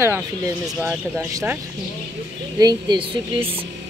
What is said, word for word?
Karanfillerimiz var arkadaşlar. Renkleri sürpriz.